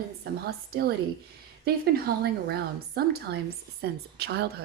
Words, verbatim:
some hostility they've been hauling around, sometimes since childhood.